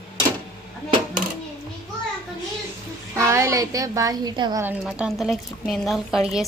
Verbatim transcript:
Oil అయితే బాగా heat అవ్వాలన్నమాట. అంతలోకి నేను దాన్ని కడిగేసి